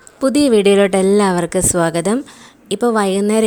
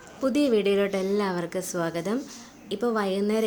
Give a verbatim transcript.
പുതിയ വീഡിയോയിലോട്ട് എല്ലാവർക്കും സ്വാഗതം. ഇപ്പോൾ വൈകുന്നേരം